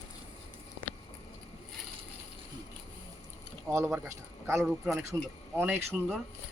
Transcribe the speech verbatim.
all over কাজটা কালোর উপরে অনেক সুন্দর, অনেক সুন্দর